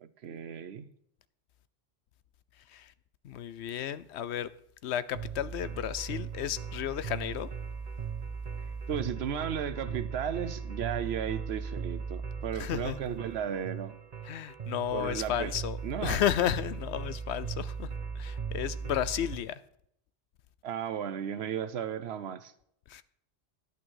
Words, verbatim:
Ok. Muy bien. A ver, la capital de Brasil es Río de Janeiro. Tú, si tú me hablas de capitales, ya yo ahí estoy frito. Pero creo que es verdadero. No, Por es la pe- falso. No. No, es falso. Es Brasilia. Ah, bueno, yo no iba a saber jamás.